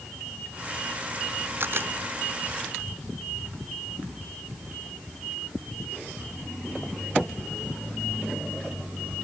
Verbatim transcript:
(no speech)